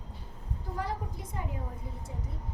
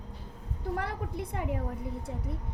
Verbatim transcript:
तुम्हाला कुठली साडी आवडली ह्याच्यातली?